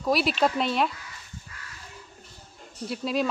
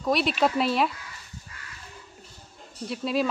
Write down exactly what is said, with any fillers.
कोई दिक्कत नहीं है। जितने भी